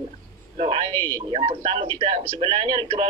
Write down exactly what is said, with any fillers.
Hai, yang pertama kita sebenarnya